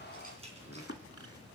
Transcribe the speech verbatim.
(no speech)